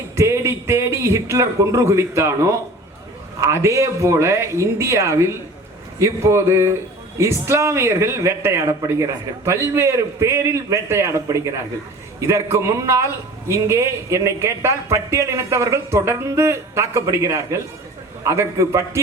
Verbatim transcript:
தேடி தேடி ஹிட்லர் கொன்று குவித்தானோ அதே போல இந்தியாவில் இப்போது இஸ்லாமியர்கள் வேட்டையாடப்படுகிறார்கள், பல்வேறு பேரில் வேட்டையாடப்படுகிறார்கள். இதற்கு முன்னால் இங்கே என்னை கேட்டால் பட்டியல் இனத்தவர்கள் தொடர்ந்து தாக்கப்படுகிறார்கள். அதற்கு பட்டியல்